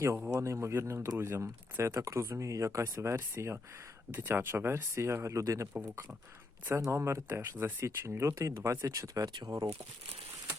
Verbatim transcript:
Його неймовірним друзям. Це, я так розумію, якась версія, дитяча версія Людини-павука. Це номер теж за січень-лютий двадцять четвертого року.